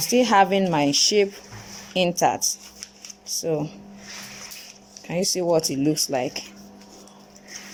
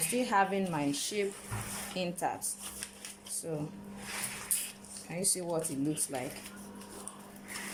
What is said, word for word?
still having my shape intact. So can you see what it looks like?